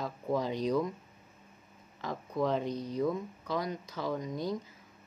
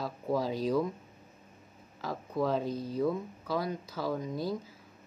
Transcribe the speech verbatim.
aquarium, aquarium containing